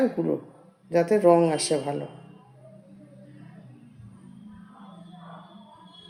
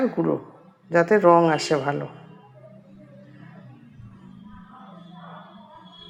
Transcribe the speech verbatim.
গুঁড়ো, যাতে রং আসে ভালো।